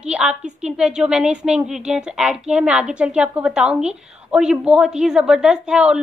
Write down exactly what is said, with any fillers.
कि आपकी स्किन पे जो मैंने इसमें इंग्रेडिएंट्स ऐड किए हैं मैं आगे चल के आपको बताऊंगी। और ये बहुत ही ज़बरदस्त है और